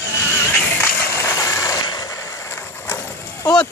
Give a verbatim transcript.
Oh,